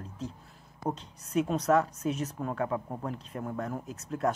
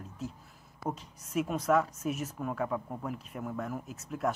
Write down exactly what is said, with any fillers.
Ok, c'est comme ça, c'est juste pour nous capables de comprendre qui fait moins bah nous explication.